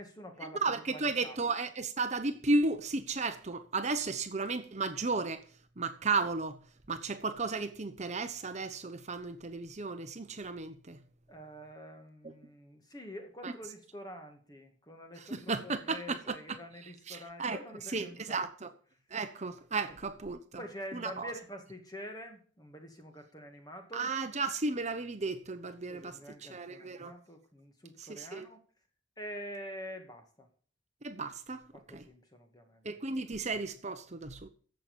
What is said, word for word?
Nessuno parla. Eh no, perché tu hai detto è, è stata di più, sì certo, adesso è sicuramente maggiore, ma cavolo, ma c'è qualcosa che ti interessa adesso che fanno in televisione, sinceramente? Ehm, sì, quattro Eh, ristoranti con Alessandro Ferrese che fanno i ristoranti, Ecco, qualcosa che sì, mi fa. esatto, ecco, ecco Poi appunto, c'è il una Barbiere cosa. Pasticcere, un bellissimo cartone animato. Ah, già sì, me l'avevi detto il Sì, barbiere un gran pasticcere, è cartone vero? animato mm, Sì, sì. sudcoreano e basta. E basta, A parte i ok. Simpson, E ovviamente. quindi ti sei risposto da su.